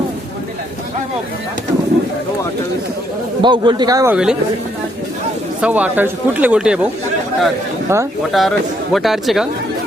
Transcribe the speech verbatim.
भाऊ गोल्टी काय भाव गेली? सव्वा अठ्ठावीसशे. कुठले गोल्टी आहे भाऊ? हा वटार. वटारचे का?